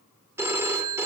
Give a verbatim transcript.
(no speech)